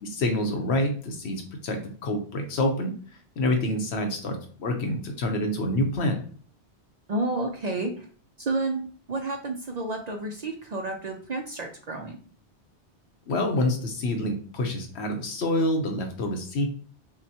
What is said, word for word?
The signals are right, the seat's protective coat breaks open, and everything inside starts working to turn it into a new plant. Oh, okay. So then what happens to the leftover seed coat after the plant starts growing? Well, once the seedling pushes out of the soil, the leftover seed